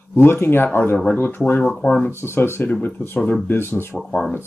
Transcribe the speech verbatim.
looking at are there regulatory requirements associated with this, or are there business requirements